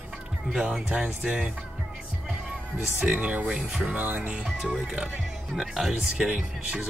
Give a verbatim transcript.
Valentine's Day. I'm just sitting here waiting for Melanie to wake up. No, I'm just kidding. She's